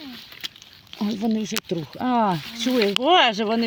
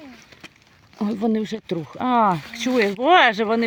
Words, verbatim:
Ой, вони вже трохи. А, чуєш, боже, вони